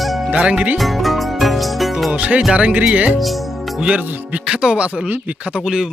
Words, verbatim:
দারাঙ্গিরি। তো সেই দারাঙ্গিরিয়ে গুজের বিখ্যাত বিখ্যাতগুলি